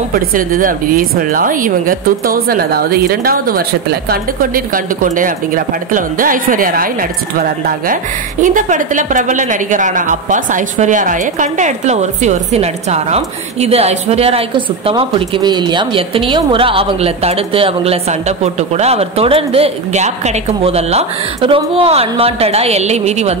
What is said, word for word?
பிடிச்சிருந்தது அப்படின்னு சொல்லலாம். இவங்க டூ தௌசண்ட் அதாவது இரண்டாவது வருஷத்துல கண்டு கொண்டேன் கண்டு கொண்டேன் அப்படிங்கிற படத்துல வந்து ஐஸ்வர்யா ராய் நடிச்சிட்டு வந்தாங்க. இந்த படத்துல பிரபல நடிகரான அப்பாஸ் ஐஸ்வர்யா ராய கண்ட இடத்துல ஒருசி ஒருசி நடிச்சாராம். இது ஐஸ்வர்யா ராய்க்கு சுத்தமா பிடிக்கவே இல்லையாம். எத்தனையோ முறை அவங்களை தடுத்து அவங்கள சண்டை போட்டு கூட அவர் தொடர்ந்து கேப் கிடைக்கும் போதெல்லாம் ரொம்ப அன்வான்டா எல்லை மீறி வந்து